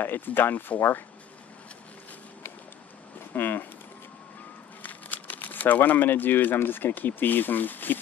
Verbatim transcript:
it's done for. Mm. So what I'm going to do is I'm just going to keep these and keep